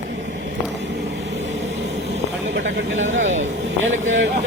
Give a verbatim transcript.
ಹಣ್ಣು ಕಟ್ಟಾಕಟ್ಟಿಲ್ಲ ಅಂದ್ರೆ ಮೇಲಕ್ಕೆ